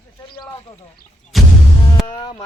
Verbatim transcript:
શરીયાળ આવતો હતો.